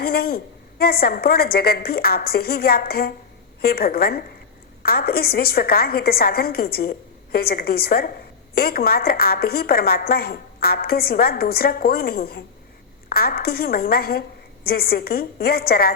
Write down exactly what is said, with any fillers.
ही नहीं, यह संपूर्ण जगत भी आपसे ही व्याप्त है। हे भगवान, आप इस विश्व का हित साधन कीजिए। हे जगदीश्वर, एकमात्र आप ही परमात्मा हैं, आपके सिवा दूसरा कोई नहीं है। आपकी ही महिमा है जिससे कि यह चरा